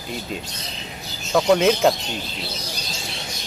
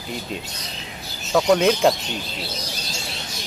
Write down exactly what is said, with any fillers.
এই দেশ সকলের কাছেই প্রিয়।